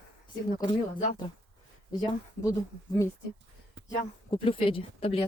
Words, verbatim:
Всіх накормила. Завтра я буду в місті. Я куплю Феді таблетки.